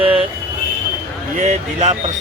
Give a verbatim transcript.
ये जिला